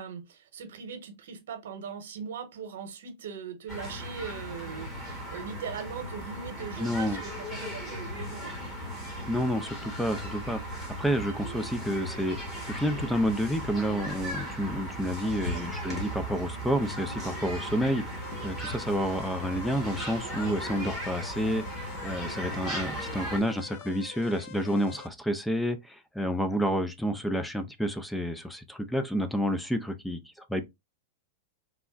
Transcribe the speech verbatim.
Hem, se priver, tu te prives pas pendant six mois pour ensuite, heu, te lâcher, heu, littéralement te vouer, te jeter Non. sur le canapé avec tes amis. Non, non, surtout pas, surtout pas. Après, je conçois aussi que c'est au final tout un mode de vie, comme là, on tu m tu me l'as dit et je te l'ai dit par rapport au sport, mais c'est aussi par rapport au sommeil. Heu, tout ça, ça va avoir un lien dans le sens où, heu, si on dort pas assez, heu, ça va être un un petit engrenage, un cercle vicieux. La s la journée, on sera stressé, heu, on va vouloir, heu, justement se lâcher un petit peu sur ces sur ces trucs-là, sur notamment le sucre qui qui travaille